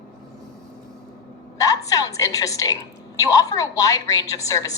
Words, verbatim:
That sounds interesting. You offer a wide range of services